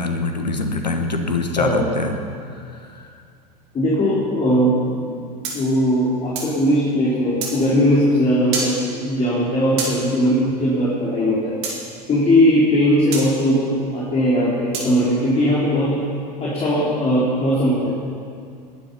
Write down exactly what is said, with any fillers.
पहले में टूरिज्म के टाइम जब टूरिस्ट ज़्यादा होते हैं? देखो तो आपको टूरिस्ट में गर्मी में सबसे ज़्यादा जाम होता है और सर्दी में जब बर्फ का टाइम होता है, क्योंकि ट्रेन से बहुत लोग आते हैं यहाँ पे समर में, क्योंकि यहाँ पे बहुत अच्छा अ, मौसम होता है।